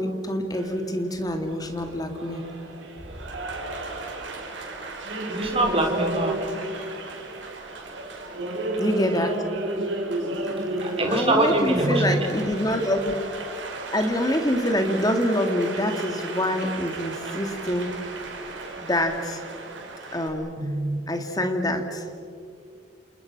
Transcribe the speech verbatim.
turn everything into an emotional blackmail. Emotional blackmail. How? Do you get that? It will Emotional. What do make you him mean feel like he emotional? did not love you. And it will make him feel like he doesn't love you. That is why he's insisting that um, I signed that.